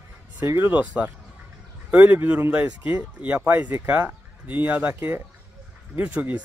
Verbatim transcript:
Sevgili dostlar, öyle bir durumdayız ki yapay zeka dünyadaki birçok insan